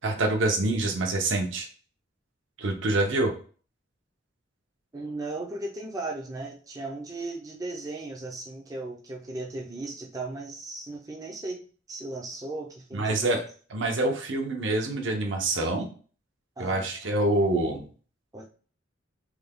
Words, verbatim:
Tartarugas Ninjas mais recente. Tu, tu já viu? Não, porque tem vários, né? Tinha um de, de desenhos, assim, que eu, que eu queria ter visto e tal, mas no fim nem sei se lançou, que fim que Mas é, fez. mas é o filme mesmo de animação. Eu Ah, acho que é o. pode.